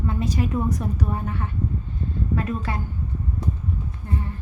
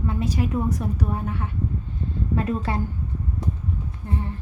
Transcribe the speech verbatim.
มันไม่ใช่ดวงส่วนตัวนะคะมาดูกัน